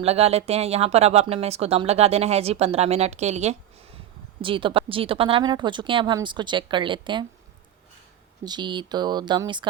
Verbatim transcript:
लगा लेते हैं। यहाँ पर अब आपने मैं इसको दम लगा देना है जी पंद्रह मिनट के लिए। जी तो जी तो पंद्रह मिनट हो चुके हैं, अब हम इसको चेक कर लेते हैं। जी तो दम इसका